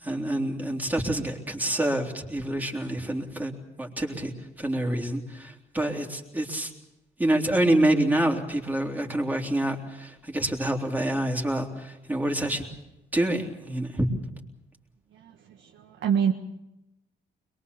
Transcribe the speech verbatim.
and and and stuff doesn't get conserved evolutionarily for for well, typically for no reason, but it's it's you know it's only maybe now that people are, are kind of working out, I guess with the help of A I as well, you know, what it's actually doing, you know. Yeah, for sure. I mean,